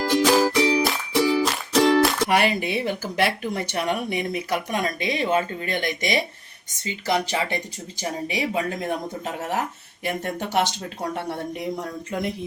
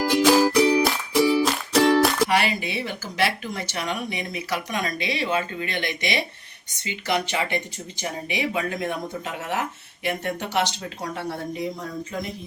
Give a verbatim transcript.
Hi అండి, welcome back to my channel. నేను మీ కల్పనానండి. వాటి వీడియోలో అయితే స్వీట్ కార్న్ చాట్ అయితే చూపించానండి. బండ్ల మీద అమ్ముతుంటారు కదా, ఎంతెంతో కాస్ట్ పెట్టుకుంటాం కదండి. మన ఇంట్లోనే